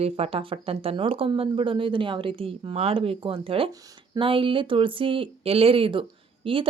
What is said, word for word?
ಫಟಾಫಟ್ ಅಂತ ನೋಡ್ಕೊಂಬಂದ್ಬಿಡೋನು ಇದನ್ನು ಯಾವ ರೀತಿ ಮಾಡಬೇಕು ಅಂಥೇಳಿ. ನಾ ಇಲ್ಲಿ ತುಳಸಿ ಎಲೆ ರೀ, ಇದು ಈ